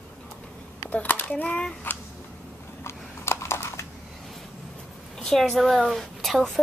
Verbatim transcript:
Throw it back in there. Here's a little tofu.